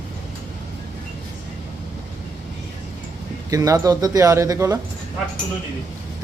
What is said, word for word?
ਕਿੰਨਾ ਦੁੱਧ ਤਿਆਰ ਇਹਦੇ ਕੋਲ? ਅੱਠ ਕਿਲੋ ਜੀ।